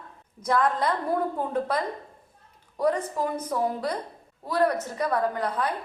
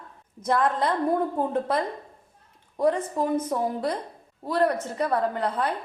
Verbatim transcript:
ஜாரில் மூணு பூண்டு பல், ஒரு ஸ்பூன் சோம்பு, ஊற வச்சிருக்க வரமிளகாய்,